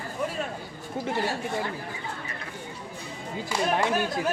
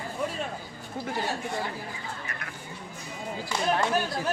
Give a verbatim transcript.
கூப்பிட்டு கூப்பிட்டு பீச்சுக்கு பயந்து